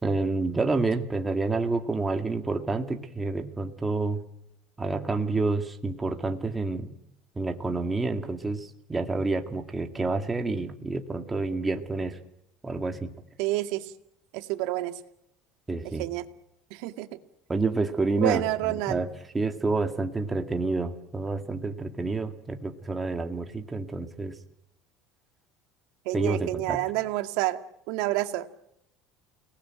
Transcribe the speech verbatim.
Em, yo también pensaría en algo como alguien importante que de pronto haga cambios importantes en, en la economía, entonces ya sabría como que qué va a hacer y, y de pronto invierto en eso o algo así. Sí, sí, es es súper bueno eso. Sí, Es sí. genial. Oye, pues Corina, Bueno, la Ronald. verdad, sí estuvo bastante entretenido, todo bastante entretenido. Ya creo que es hora del almuercito, entonces seguimos Genial, en genial. contacto. Anda a almorzar. Un abrazo.